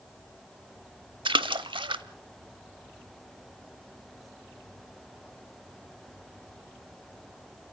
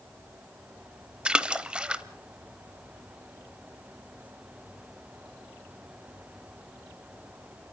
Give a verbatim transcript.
(no speech)